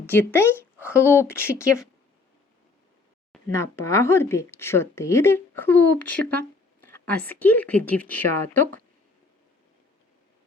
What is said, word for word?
дітей хлопчиків. На пагорбі чотири хлопчика. А скільки дівчаток?